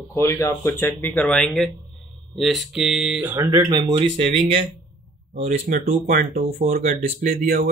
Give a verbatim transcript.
खोल के आपको चेक भी करवाएंगे। ये इसकी हंड्रेड मेमोरी सेविंग है और इसमें टू पॉइंट टू फोर का डिस्प्ले दिया हुआ है।